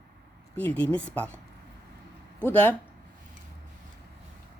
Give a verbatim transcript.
Bildiğimiz bal. Bu da